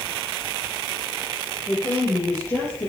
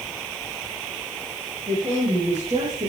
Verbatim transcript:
E quindi mi dispiace